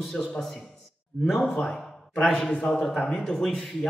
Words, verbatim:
os seus pacientes. Não vai. Para agilizar o tratamento, eu vou enfiar